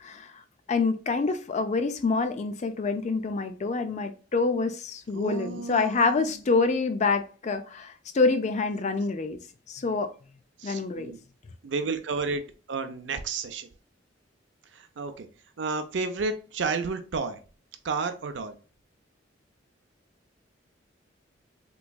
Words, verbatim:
And kind of a very small insect went into my toe and my toe was swollen. So I have a Oh, story back uh, story behind running race. So running race. we will cover it on next session. Okay. Uh, favorite childhood toy, car or doll?